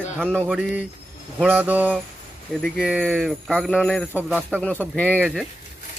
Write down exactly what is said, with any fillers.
ধান্যঘড়ি, ঘোড়াদহ, এদিকে কাকনানের সব রাস্তাগুলো সব ভেঙে গেছে।